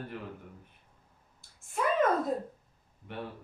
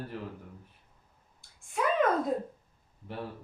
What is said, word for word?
Önce öldürmüş. Sen mi öldün? Ben